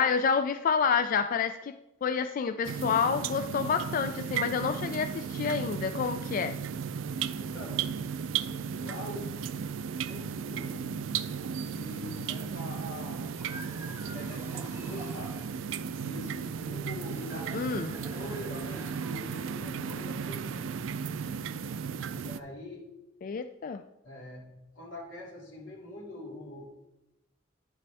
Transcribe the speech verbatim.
Ah, eu já ouvi falar já, parece que foi assim, o pessoal gostou bastante, assim, mas eu não cheguei a assistir ainda. Como que é? Hum. Aí, Eita. é, quando aquece assim, vem muito o,